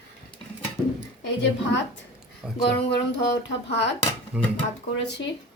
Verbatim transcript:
এই যে ভাত, গরম গরম ধোয়া ওঠা ভাত ভাত করেছি।